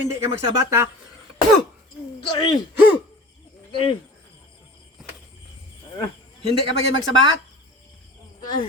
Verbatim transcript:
Hindi ka magsabat ha. Hindi ka maging magsabat.